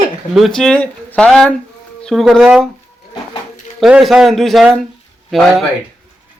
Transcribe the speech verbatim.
লুচি সায়ন শুরু করে দাও। এই সায়ন দুই সায়ন